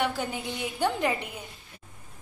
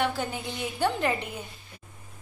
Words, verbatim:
सर्व करने के लिए एकदम रेडी है।